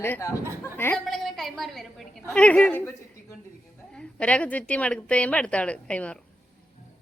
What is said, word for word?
ഒരാൾക്ക് ചുറ്റി മടുത്ത് കഴിയുമ്പോ അടുത്ത ആള് കൈമാറും.